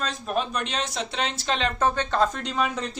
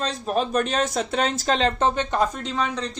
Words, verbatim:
बहुत बढ़िया है, सत्रह इंच का लैपटॉप है, काफी डिमांड रहती है।